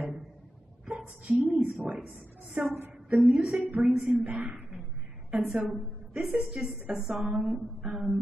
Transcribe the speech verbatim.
That's Jeannie's voice. So the music brings him back. And so this is just a song um,